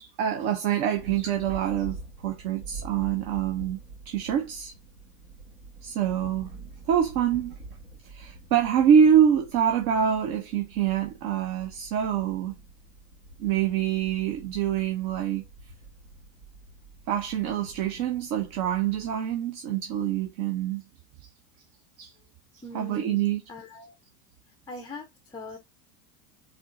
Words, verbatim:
uh, last night I painted a lot of portraits on um, t-shirts, so that was fun. But have you thought about, if you can't uh, sew, maybe doing like fashion illustrations, like drawing designs, until you can have what Mm, you need? I, I have thought